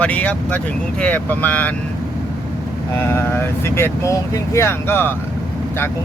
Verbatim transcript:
พอดีครับมาถึงกรุงเทพประมาณสิบเอ็ดโมงเที่ยงๆก็จาก